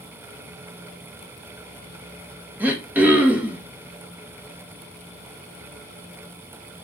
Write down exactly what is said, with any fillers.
(no speech)